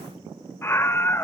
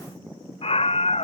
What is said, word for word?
(no speech)